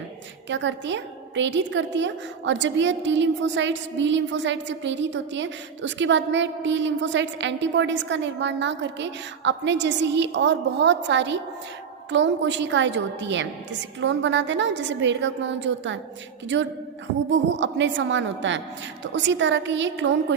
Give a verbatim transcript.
क्या करती है, प्रेरित करती है। और जब यह टी लिम्फोसाइट्स बी लिम्फोसाइट से प्रेरित होती है तो उसके बाद में टी लिम्फोसाइट्स एंटीबॉडीज़ का निर्माण ना करके अपने जैसे ही और बहुत सारी क्लोन कोशिकाएं जो होती हैं, जैसे क्लोन बनाते हैं ना, जैसे भेड़ का क्लोन जो होता है कि जो हूबहू अपने समान होता है, तो उसी तरह के ये क्लोन